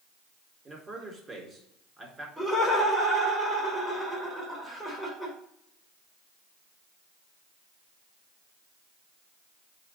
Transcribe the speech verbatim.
In a further space, I found...